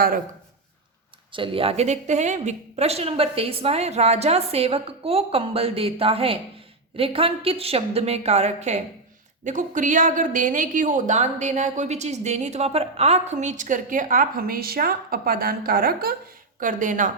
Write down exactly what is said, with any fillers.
कारक। चलिए आगे देखते हैं। प्रश्न नंबर तेईसवां है, राजा सेवक को कंबल देता है, रेखांकित शब्द में कारक है। देखो क्रिया अगर देने की हो, दान देना है, कोई भी चीज देनी, तो वहां पर आंख मीच करके आप हमेशा अपादान कारक कर देना।